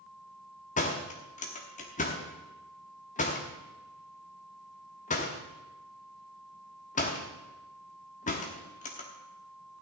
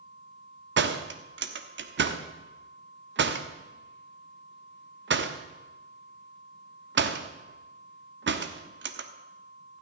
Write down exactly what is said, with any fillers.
(no speech)